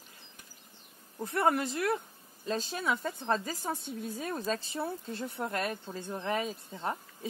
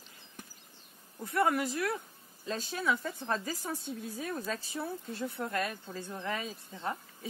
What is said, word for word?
Au fur et à mesure, la chienne en fait sera désensibilisée aux actions que je ferai pour les oreilles, et cetera. Et